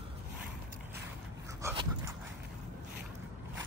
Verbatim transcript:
(no speech)